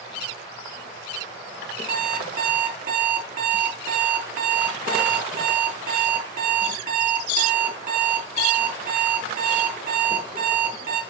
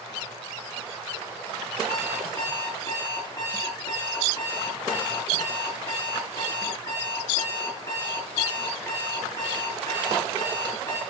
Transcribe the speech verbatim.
(no speech)